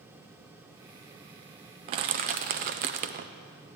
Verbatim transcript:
(no speech)